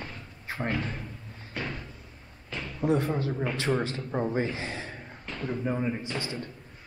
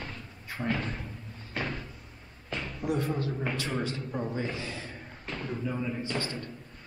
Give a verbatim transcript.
Fine. Although if I was a real tourist, I probably would have known it existed.